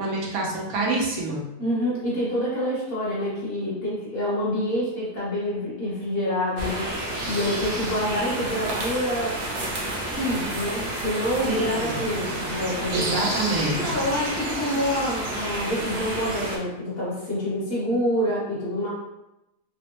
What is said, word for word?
uma medicação caríssima. Uhum. E tem toda aquela história, né, que tem que é um ambiente tem que estar bem refri refrigerado, né, e aí tem que guardar em temperatura quente, né, senão não dá pra Exatamente. Ah, eu acho que tomou uma decisão correta, né, porque tu estava se sentindo insegura e tudo mais.